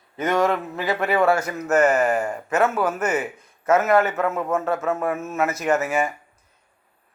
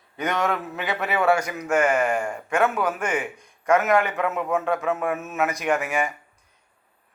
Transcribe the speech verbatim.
இது ஒரு மிகப்பெரிய ஒரு ரகசியம். இந்த பிரம்பு வந்து கருங்காலி பிரம்பு போன்ற பிரம்புன்னு நினச்சிக்காதீங்க.